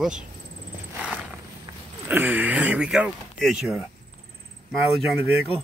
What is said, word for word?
Here we go. Here's your mileage on the vehicle.